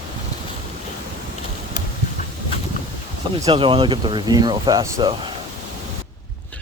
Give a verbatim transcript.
Something tells me I want to look up the ravine real fast though.